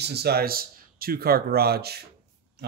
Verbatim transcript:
decent size two-car garage.